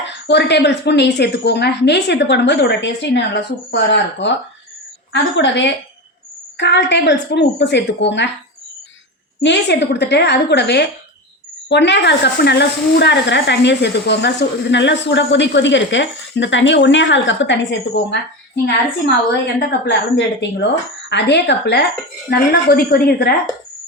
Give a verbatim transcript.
ஒரு table spoon நெய் சேர்த்துக்கோங்க. நெய் சேர்த்து பண்ணும்போது இதோட டேஸ்ட்டு இன்னும் நல்லா சூப்பராக இருக்கும். அது கூடவே கால் டேபிள் ஸ்பூன் உப்பு சேர்த்துக்கோங்க. நெய் சேர்த்து கொடுத்துட்டு அது கூடவே ஒன்றே கால் கப்பு நல்லா சூடாக இருக்கிற தண்ணியை சேர்த்துக்கோங்க. சூ இது நல்லா சூடாக கொதி கொதிக்க இருக்குது. இந்த தண்ணியை ஒன்றே கால் கப்பு தண்ணி சேர்த்துக்கோங்க. நீங்கள் அரிசி மாவு எந்த கப்பில் அளந்து எடுத்தீங்களோ அதே கப்பில் நல்லா கொதி கொதிக்க இருக்கிற